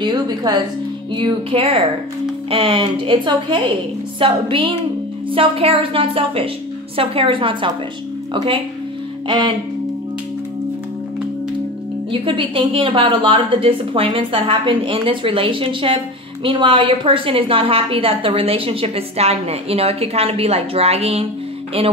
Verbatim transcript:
you because you care, and it's okay. So being self-care is not selfish. Self-care is not selfish, okay? And you could be thinking about a lot of the disappointments that happened in this relationship. Meanwhile, your person is not happy that the relationship is stagnant. You know, it could kind of be like dragging in a